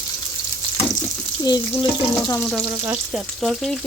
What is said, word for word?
এইগুলো একটু মোটা মোটা করে কাটছি আর তরকারি